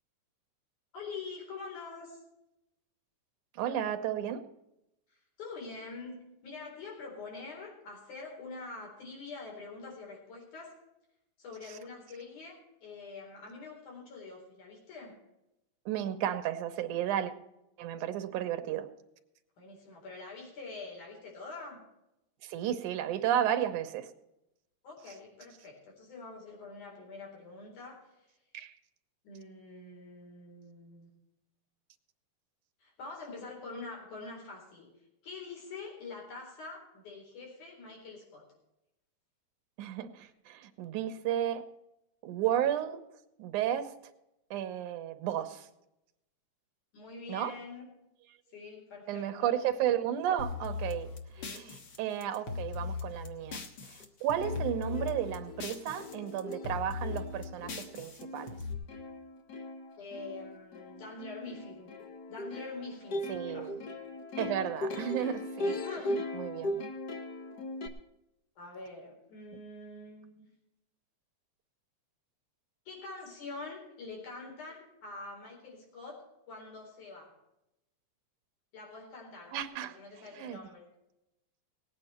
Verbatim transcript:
Oli, ¿cómo andás? Hola, ¿todo bien? ¿Todo bien? Mira, te iba a proponer hacer una trivia de preguntas y respuestas sobre alguna serie. Eh, a mí me gusta mucho The Office, ¿la viste? Me encanta esa serie, dale, me parece súper divertido. Buenísimo, pero ¿la viste, la viste toda? Sí, sí, la vi toda varias veces. Ok, perfecto. Entonces vamos a ir con una primera pregunta. Mm, Vamos a empezar con una, con una fácil. ¿Qué dice la taza del jefe Michael Scott? Dice World's Best eh, Boss, Muy ¿no? bien. Sí, ¿El mejor perfecto. jefe del mundo? Ok. Sí. Eh, ok, vamos con la mía. ¿Cuál es el nombre de la empresa en donde trabajan los personajes principales? Eh, Dunder Mifflin. Dunder Mifflin Sí, trabaja. es verdad. Sí, muy bien. A ver. mm, ¿Qué canción le cantan a Michael Scott cuando se va? La podés cantar, o sea, si no te sabes el nombre.